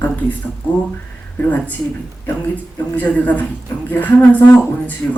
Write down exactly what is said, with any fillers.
감도 있었고, 그리고 같이 연기, 연기자들과 연기를 하면서 오는 즐거움